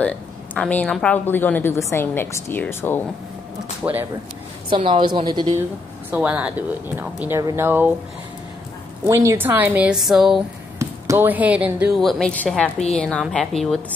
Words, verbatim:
But I mean, I'm probably going to do the same next year, so whatever. Something I always wanted to do, so why not do it? You know, you never know when your time is, so go ahead and do what makes you happy, and I'm happy with the